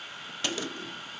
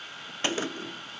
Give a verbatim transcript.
(no speech)